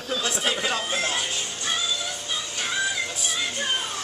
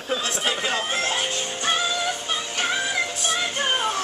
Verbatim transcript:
Let's take it up a notch.